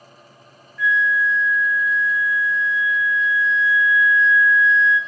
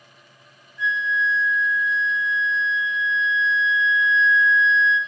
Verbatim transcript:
(no speech)